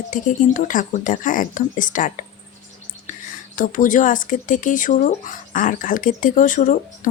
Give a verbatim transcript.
থেকে কিন্তু ঠাকুর দেখা একদম স্টার্ট। তো পুজো আজকের থেকেই শুরু আর কালকের থেকেও শুরু।